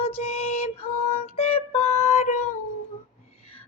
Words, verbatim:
যে ভুলতে পারো